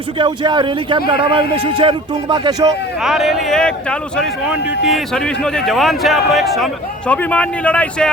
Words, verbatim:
શું કેવું છે આ રેલી કેમ કાઢવામાં આવીને શું છે એનું ટૂંકમાં કહેશો? આ રેલી એક ચાલુ સર્વિસ ઓન ડ્યુટી સર્વિસનો જે જવાન છે આપણો એક સ્વાભિમાનની લડાઈ છે.